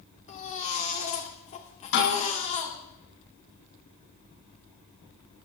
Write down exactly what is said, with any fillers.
(no speech)